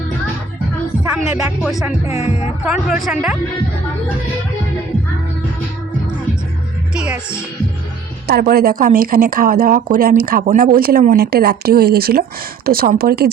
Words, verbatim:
সামনে back portion, front পোর্শনটা ঠিক আছে। তারপরে দেখো আমি এখানে খাওয়া দাওয়া করে আমি খাবো না বলছিলাম, অনেকটা রাত্রি হয়ে গেছিলো। তো সম্পর্কে